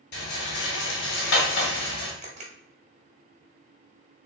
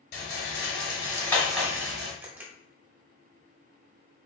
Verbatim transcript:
(no speech)